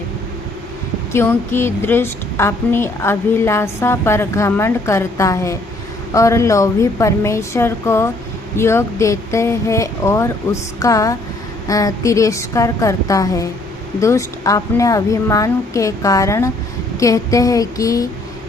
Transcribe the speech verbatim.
क्योंकि दुष्ट अपनी अभिलाषा पर घमंड करता है और लोभी परमेश्वर को योग देते हैं और उसका तिरस्कार करता है। दुष्ट अपने अभिमान के कारण कहते हैं कि